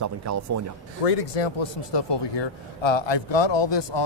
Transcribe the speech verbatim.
Southern California. Great example of some stuff over here. Uh, I've got all this on